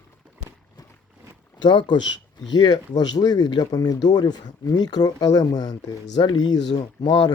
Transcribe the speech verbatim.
Також є важливі для помідорів мікроелементи – залізо, марганець.